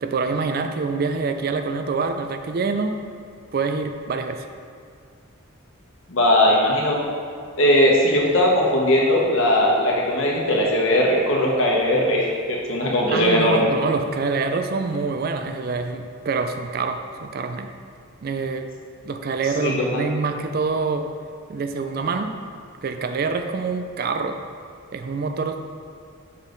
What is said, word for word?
Te podrás imaginar que un viaje de aquí a la Colonia Tovar con el tanque lleno, puedes ir varias veces. Va, imagino. Eh, sí, yo me estaba confundiendo la, la que tú me dijiste, la S D R, con los K L R, que es una Ah, confusión no, no, no, enorme. los K L R son muy buenas, es la- pero son caros, son caros, men. Eh, los K L R los Sí, venden los, más que todo de segunda mano, que el K L R es como un carro, es un motor